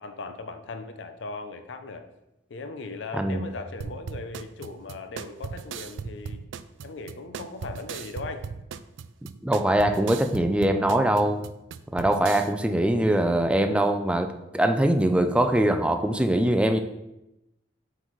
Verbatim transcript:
hoàn toàn cho bản thân với cả cho người khác được. Thì em nghĩ là anh... nếu mà giả sử mỗi người chủ mà đều có trách nhiệm thì em nghĩ cũng không có phải vấn đề gì đâu anh. Đâu phải ai cũng có trách nhiệm như em nói đâu, và đâu phải ai cũng suy nghĩ như là em đâu, mà anh thấy nhiều người có khi là họ cũng suy nghĩ như em.